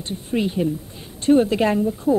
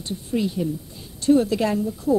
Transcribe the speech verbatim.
to free him. Two of the gang were caught.